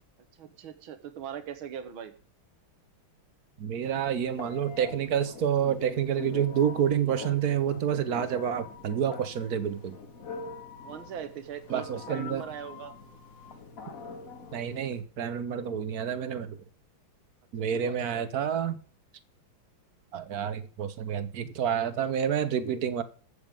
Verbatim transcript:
अच्छा अच्छा अच्छा, तो तुम्हारा कैसा गया फिर भाई? मेरा ये मान लो टेक्निकल्स तो टेक्निकल के जो दो कोडिंग क्वेश्चन थे वो तो बस लाजवाब हलवा क्वेश्चन थे बिल्कुल। कौन से आए थे? शायद कोई बस तो उसके प्राइम अंदर, नंबर आया होगा। नहीं नहीं प्राइम नंबर तो कोई नहीं आया था मेरे में। अच्छा तो मेरे में कौन सा आया आया? था यार, एक क्वेश्चन एक तो आया था मेरे में रिपीटिंग वाला।